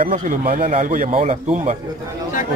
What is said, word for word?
y nos mandan a algo llamado las tumbas.